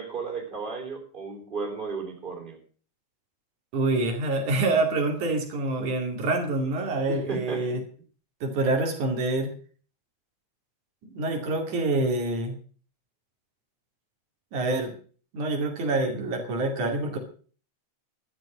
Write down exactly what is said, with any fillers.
cola de caballo o un cuerno de unicornio? Uy, esa esa pregunta es como bien random, ¿no? A ver, eh, te podría responder. No, yo creo que, a ver, no, yo creo que la, la cola de caballo, porque